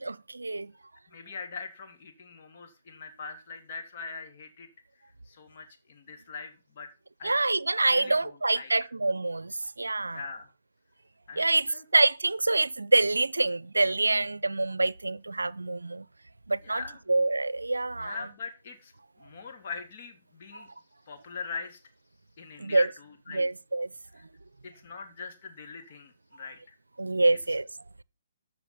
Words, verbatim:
Okay. Maybe I died from eating momos in my past life. That's why I hate it so much in this life. But I Yeah, even I really don't don't like like. that momos. Yeah. Yeah, and Yeah, it's, like, I think so. It's Delhi thing, Delhi and Mumbai thing to have momo, but not yeah, here. Yeah. yeah, but it's more widely being popularized in India Yes, too. Like, yes, yes. it's not just a Delhi thing, right? Yes, It's yes.